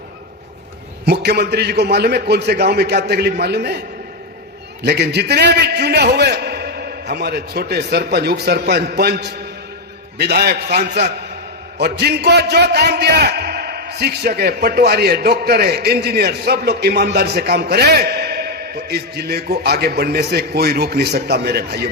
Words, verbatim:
मुख्यमंत्री जी को मालूम है कौन से गांव में क्या तकलीफ मालूम है। लेकिन जितने भी चुने हुए हमारे छोटे सरपंच, उप सरपंच, पंच, विधायक, सांसद, और जिनको जो काम दिया है, शिक्षक है, पटवारी है, डॉक्टर है, इंजीनियर, सब लोग ईमानदारी से काम करें तो इस जिले को आगे बढ़ने से कोई रोक नहीं सकता मेरे भाइयों।